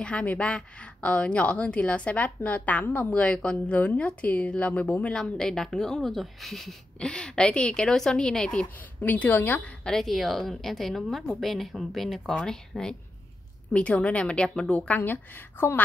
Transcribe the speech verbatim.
hai, mười ba. Ờ, nhỏ hơn thì là size bát tám và mười, còn lớn nhất thì là mười bốn, mười lăm. Đây đặt ngưỡng luôn rồi. Đấy thì cái đôi Sony này thì bình thường nhá. Ở đây thì uh, em thấy nó mất một bên này, một bên này có này. Đấy. Bình thường đôi này mà đẹp mà đủ căng nhá. Không bán